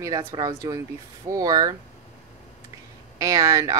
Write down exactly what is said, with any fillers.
That's what I was doing before. And